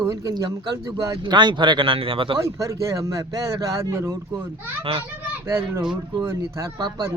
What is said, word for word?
उनके हम कल जो बाज काई फर्क नानी था बता कोई फर्क है हमें पैर आदमी रोड को हां पैर रोड को नहीं था पापा